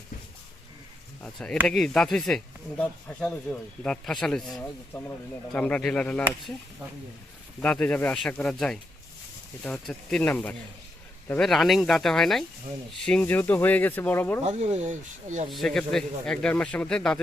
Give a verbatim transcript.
আচ্ছা, এটা কি দাঁত হইছে? দাঁত ফাসাল হইছে ভাই। দাঁত ফাসাল হইছে, চামড়া ঢিলা ঢিলা আছে, দাঁতে যাবে আশা করা যায়। এটা হচ্ছে তিন নাম্বার। তবে রানিং দাঁতে হয় নাই, শিং যেহেতু হয়ে গেছে বড় বড়, সেক্ষেত্রে এক দেড় মাসের মধ্যে দাঁতে